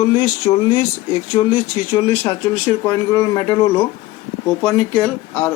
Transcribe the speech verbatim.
চল্লিশ চল্লিশ একচল্লিশ ছিচল্লিশ সাতচল্লিশের কয়েনগুলোর মেটাল হলো কোপার নিকেল আর